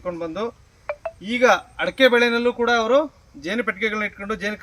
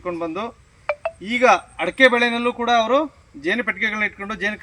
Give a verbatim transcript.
ಇಟ್ಕೊಂಡು ಬಂದು ಈಗ ಅಡಿಕೆ ಬೆಳೆನಲ್ಲೂ ಕೂಡ ಅವರು ಜೇನು ಪೆಟ್ಟಿಗೆಗಳನ್ನ ಇಟ್ಕೊಂಡು ಜೇನು